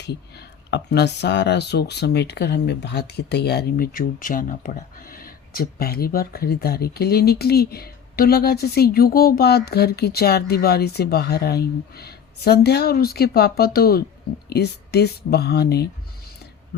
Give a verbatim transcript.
थी। अपना सारा शौक समेटकर हमें भात की तैयारी में जुट जाना पड़ा। जब पहली बार खरीदारी के लिए निकली तो लगा जैसे युगों बाद घर की चार दीवारी से बाहर आई हूँ। संध्या और उसके पापा तो इस दिस बहाने